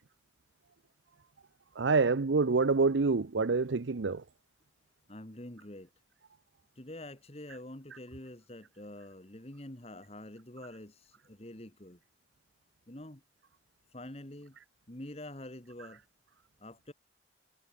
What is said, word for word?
I am good. What about you? What are you thinking now? I'm doing great. Today, actually, I want to tell you is that uh, living in ha- Haridwar is really good. You know, finally, Mira Haridwar, after